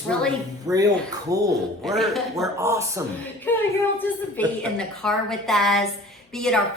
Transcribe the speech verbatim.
really real cool. We're we're awesome. Girl, just be in the car with us, be at our